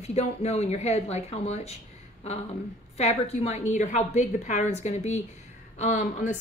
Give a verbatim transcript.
If you don't know in your head like how much um, fabric you might need or how big the pattern is going to be, um, on the